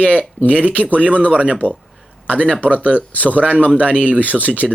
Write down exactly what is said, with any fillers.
ഞെരുക്കി കൊല്ലുമെന്ന് പറഞ്ഞപ്പോൾ അതിനപ്പുറത്ത് സുഹ്റാൻ മംദാനിയിൽ വിശ്വസിച്ചിരുന്നു.